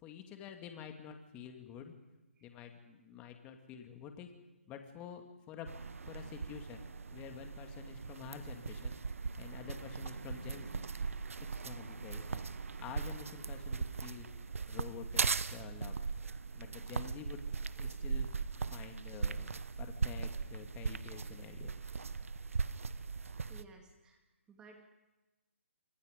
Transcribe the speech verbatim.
For each other, they might not feel good, they might might not feel robotic, but for for a for a situation where one person is from our generation and other person is from Gen Z, it's gonna be very hard. Our generation person would feel robotic uh, love, but the Gen Z would still find a perfect uh, fairy tale scenario. Yes, but